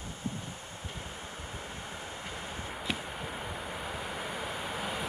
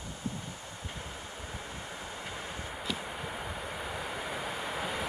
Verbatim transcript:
(no speech)